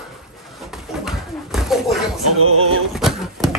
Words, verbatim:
Oh, oh, oh, oh, oh.